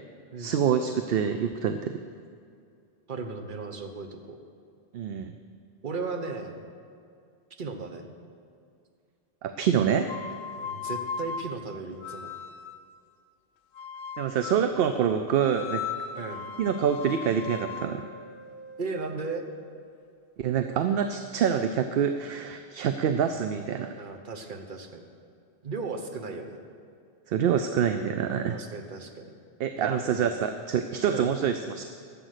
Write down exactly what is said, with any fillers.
すごい美味しくてよく食べてる。ハルムのメロン味を覚えとこう。うん。俺はね、ピノだね。あ、ピノね。絶対ピノ食べる、いつも。でもさ、小学校の頃僕、うん、ピノ買うって理解できなかったのよ。えー、なんで？いや、なんかあんなちっちゃいのでひゃく、ひゃくえん出すみたいな。あ、確かに確かに。量は少ないよね。そう、量は少ないんだよな。確かに確かに。え、あのさ、じゃあさ、ちょ一つ面白い質問して。